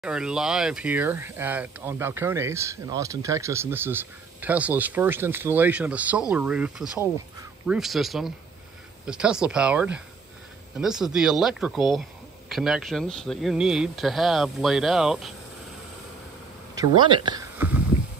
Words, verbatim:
We are live here at on Balcones in Austin, Texas, and this is Tesla's first installation of a solar roof. This whole roof system is Tesla powered, and this is the electrical connections that you need to have laid out to run it.